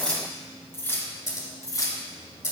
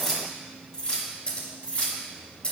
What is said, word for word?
(no speech)